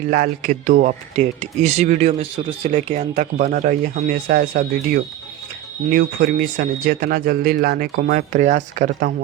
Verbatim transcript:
लाल के दो अपडेट इस वीडियो में शुरू से लेकर अंत तक बना रहिए। हमेशा ऐसा वीडियो न्यू फॉर्मेशन जितना जल्दी लाने को मैं प्रयास करता हूँ।